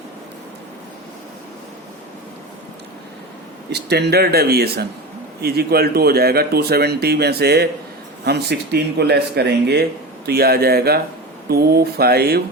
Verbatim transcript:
standard deviation is equal to हो जाएगा to seventy में से हम सिक्सटीन को लेस करेंगे तो ये आ जाएगा टू फाइव